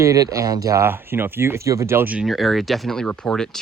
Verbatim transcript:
it. And uh, you know, if you if you have a Delgid in your area, definitely report it